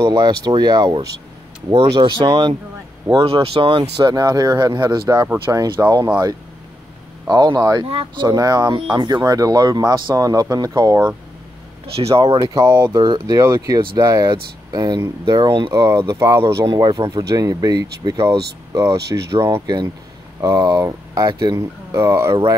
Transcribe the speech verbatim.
for the last three hours. Where's our son? Where's our son? Sitting out here, hadn't had his diaper changed all night. All night. So now I'm I'm getting ready to load my son up in the car. She's already called their the other kids' dads, and they're on. Uh, the father's on the way from Virginia Beach because uh, she's drunk and uh, acting uh, erratic.